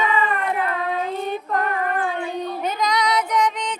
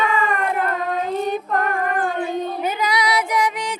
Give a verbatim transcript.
राई पाई राज